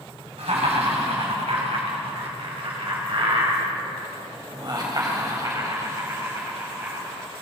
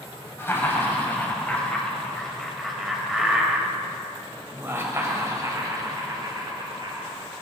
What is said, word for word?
(no speech)